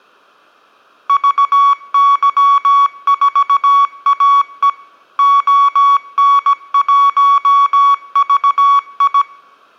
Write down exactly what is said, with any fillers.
(no speech)